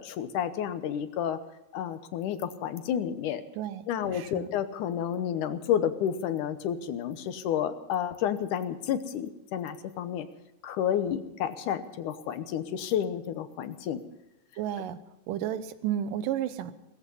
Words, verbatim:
处在这样的一个呃同一个环境里面。对，那我觉是，得可能你能做的部分呢，就只能是说，呃，专注在你自己在哪些方面可以改善这个环境，去适应这个环境。对，我的嗯，我就是想